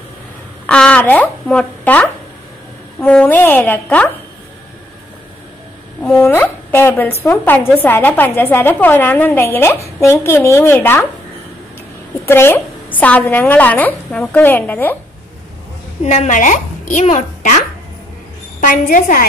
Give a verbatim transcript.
ആറ് മുട്ട, മൂന്ന് ഏലക്ക, മൂന്ന് ടേബിൾ സ്പൂൺ പഞ്ചസാര. പഞ്ചസാര പോരാന്നുണ്ടെങ്കിൽ നിങ്ങൾക്ക് ഇനിയും ഇടാം. ഇത്രയും സാധനങ്ങളാണ് നമുക്ക് വേണ്ടത്. നമ്മള് ഈ മുട്ട, പഞ്ചസാര